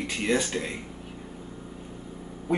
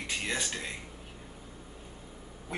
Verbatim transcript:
T S Day.